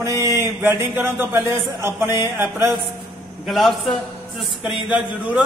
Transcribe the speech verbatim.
अपनी वैल्डिंग करने तो पहले अपने एप्रल्स ग्लव्स स्क्रीन का जरूर